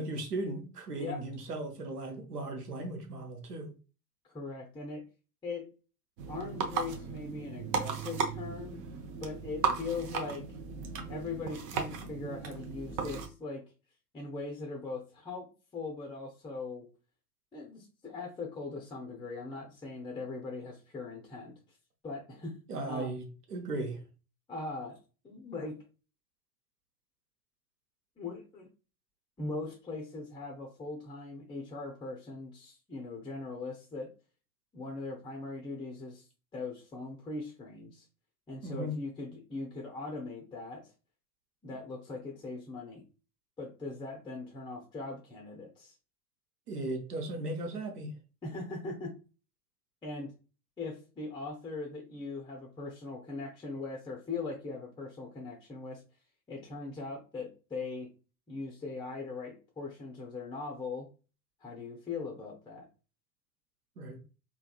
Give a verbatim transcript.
your student creating yep. himself in a large language model too. Correct, and it it arms race may be an aggressive term, but it feels like everybody's trying to figure out how to use this like in ways that are both helpful but also ethical to some degree. I'm not saying that everybody has pure intent, but um, I agree. Uh, like we, most places have a full-time H R person, you know, generalists, that one of their primary duties is those phone pre-screens. And so mm-hmm. if you could you could automate that, that looks like it saves money. But does that then turn off job candidates? It doesn't make us happy. And if the author that you have a personal connection with or feel like you have a personal connection with, it turns out that they used A I to write portions of their novel, how do you feel about that? Right.